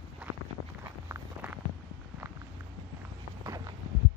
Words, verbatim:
(no speech)